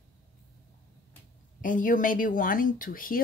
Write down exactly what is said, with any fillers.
And you may be wanting to heal